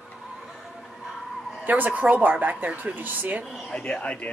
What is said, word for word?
There was a crowbar back there too. Did you see it? I did. I did.